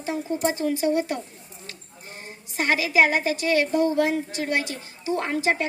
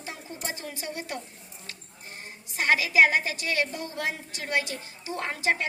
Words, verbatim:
गौतम खूपच उंच होतं. सारे त्याला त्याचे भाऊ बहीण चिडवायचे, तू आमच्या